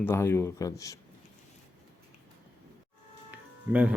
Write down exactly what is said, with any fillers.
Daha iyi olur kardeşim. Merhaba.